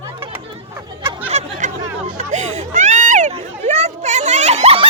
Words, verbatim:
Ay! Yun pala!